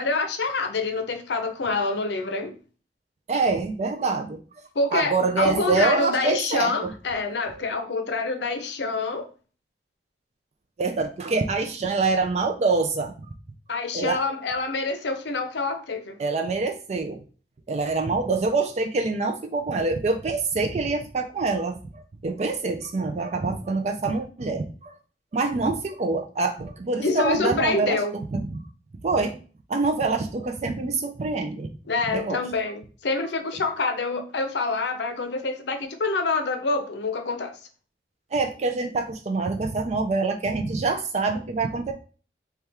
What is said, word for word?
Eu acho errado ele não ter ficado com ela no livro, hein? É, verdade. Porque, Agora, ao Denzel, contrário da Ishan, é, não, porque ao contrário da Ishan... Verdade, porque a Ishan, ela era maldosa. A Ishan, ela, ela, ela mereceu o final que ela teve. Ela mereceu. Ela era maldosa. Eu gostei que ele não ficou com ela. Eu, eu pensei que ele ia ficar com ela. Eu pensei, disse, não, vai acabar ficando com essa mulher. Mas não ficou. A, por isso, isso me surpreendeu. Foi. As novelas turcas sempre me surpreendem. É, eu também. Gosto. Sempre fico chocada. Eu, eu falo, ah, vai acontecer isso daqui. Tipo a novela da Globo, nunca acontece. É, porque a gente está acostumado com essas novelas que a gente já sabe o que vai acontecer.